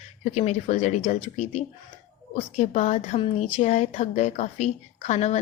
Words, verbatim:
क्योंकि मेरी फुलझड़ी जल चुकी थी। उसके बाद हम नीचे आए, थक गए काफ़ी, खाना